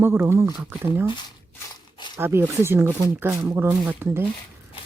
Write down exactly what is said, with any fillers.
먹으러 오는 것 같거든요. 밥이 없어지는 거 보니까 먹으러 오는 것 같은데